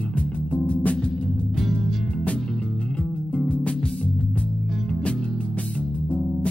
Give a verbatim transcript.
(no speech)